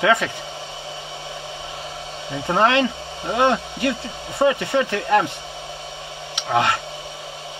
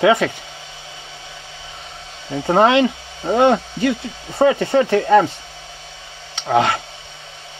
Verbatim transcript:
Perfect. twenty-nine. Uh, give thirty, thirty amps. Ah.